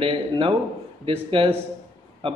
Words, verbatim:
Now discuss